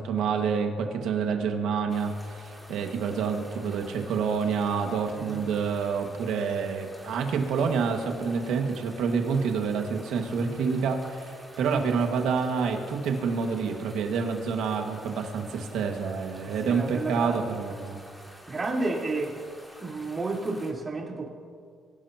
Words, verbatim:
male in qualche zona della Germania, eh, tipo la zona del Colonia, Dortmund, oppure anche in Polonia sorprendentemente ci sono proprio dei punti dove la situazione è super critica, però la Pianura Padana è tutta in quel modo lì, proprio, ed è una zona abbastanza estesa ed è un peccato. Però. Grande e molto densamente popolata.